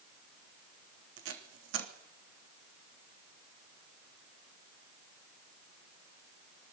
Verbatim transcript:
(no speech)